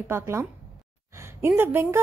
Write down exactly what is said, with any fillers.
பார்க்கலாம். இந்த வெங்காயம்